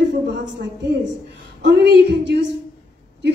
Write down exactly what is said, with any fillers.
beautiful box like this. Or maybe you can use